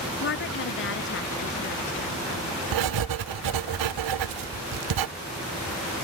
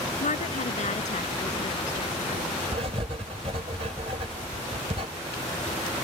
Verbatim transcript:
Margaret had a bad attack of epilepsy.